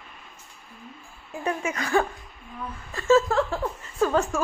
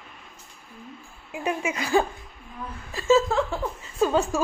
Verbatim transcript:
इधर देखो सुबह सुबह